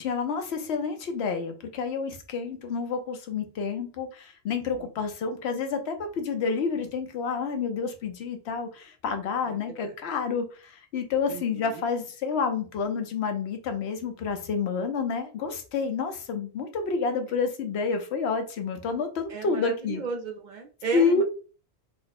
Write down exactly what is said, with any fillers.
Ela: "Nossa, excelente ideia, porque aí eu esquento, não vou consumir tempo, nem preocupação", porque às vezes até para pedir o delivery tem que ir lá, ai meu Deus, pedir e tal, pagar, né, que é caro. Então assim, já Uhum. faz, sei lá, um plano de marmita mesmo pra semana, né. Gostei, nossa, muito obrigada por essa ideia, foi ótima, eu tô anotando É tudo aqui. maravilhoso, não é? É Sim.